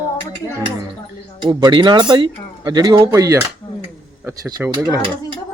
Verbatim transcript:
ਉਹ ਬੜੀ ਨਾਲ ਭਾਜੀ ਜਿਹੜੀ ਉਹ ਪਈ ਆ ਅੱਛਾ ਅੱਛਾ ਉਹਦੇ ਕੋਲ ਹੋਇਆ